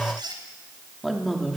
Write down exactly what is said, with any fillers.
What mother